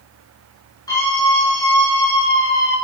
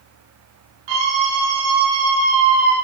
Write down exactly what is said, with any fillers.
(no speech)